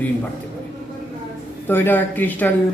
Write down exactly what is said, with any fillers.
ঋণ বাড়তে পারে। তো এটা ক্রিস্টাল